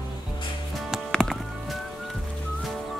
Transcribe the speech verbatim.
(no speech)